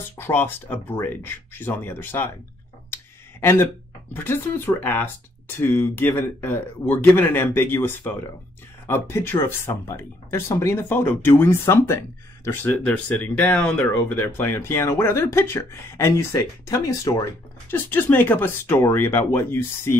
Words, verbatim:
crossed a bridge. She's on the other side. And the participants were asked to give an, uh, were given an ambiguous photo, a picture of somebody. There's somebody in the photo doing something. They're, they're sitting down, they're over there playing a piano, whatever, they're a picture. And you say, tell me a story. Just, just make up a story about what you see